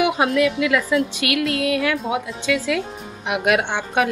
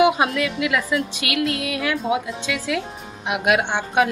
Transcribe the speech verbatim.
तो हमने अपने लहसुन छील लिए हैं बहुत अच्छे से। अगर आपका